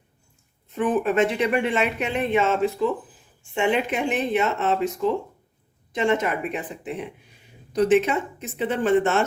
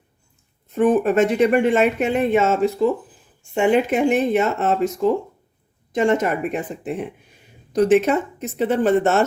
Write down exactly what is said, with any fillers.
Fruit vegetable delight कह लें, या आप इसको सैलेड कह लें, या आप इसको चना चाट भी कह सकते हैं। तो देखा किस कदर मज़ेदार